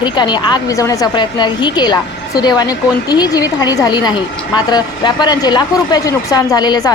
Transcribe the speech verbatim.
नागरिकांनी आग विझवण्याचा प्रयत्नही केला. सुदैवाने कोणतीही जीवितहानी झाली नाही. मात्र व्यापाऱ्यांचे लाखो रुपयाचे नुकसान झालेले